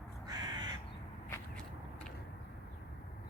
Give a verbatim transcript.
(no speech)